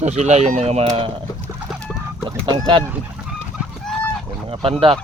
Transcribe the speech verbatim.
Ito sila yung mga, mga matatangkad, yung mga pandak.